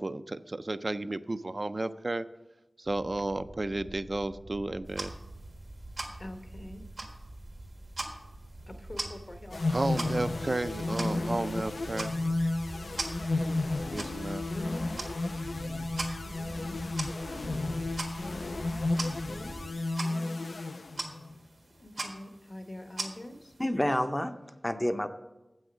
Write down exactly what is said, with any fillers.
well, t so, so try to give me a proof of home health care. So um, I pray that that goes through and then. Okay. Approval for health. Home health care. Um, home health care. Yes, ma'am. Okay. Are there others? Hey, Vala. I did my